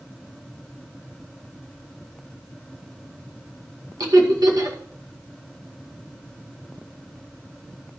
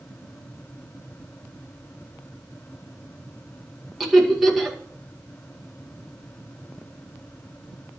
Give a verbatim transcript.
(no speech)